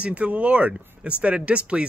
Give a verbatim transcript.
to the Lord instead of displeasing